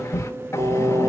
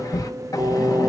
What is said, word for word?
(no speech)